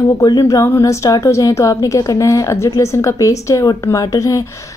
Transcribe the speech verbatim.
वो golden brown होना start हो जाएं तो आपने क्या करना है, अदरक लहसुन का पेस्ट है और टमाटर है